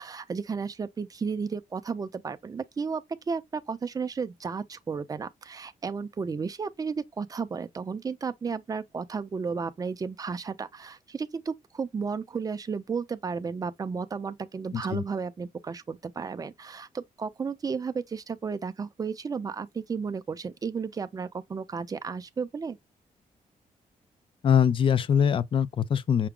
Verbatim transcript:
যেখানে আসলে আপনি ধীরে, ধীরে কথা বলতে পারবেন বা কেউ আপনাকে আপনার কথা শুনে আসলে জাজ করবে না। এমন পরিবেশে আপনি যদি কথা বলেন তখন কিন্তু আপনি আপনার কথাগুলো বা আপনার এই যে ভাষাটা সেটা কিন্তু খুব মন খুলে আসলে বলতে পারবেন বা আপনার মতামতটা কিন্তু জি। ভালোভাবে আপনি প্রকাশ করতে পারবেন। তো কখনো কি এভাবে চেষ্টা করে দেখা হয়েছিল বা আপনি কি মনে করছেন এগুলো কি আপনার কখনো কাজে আসবে বলে? আ জি, আসলে আপনার কথা শুনে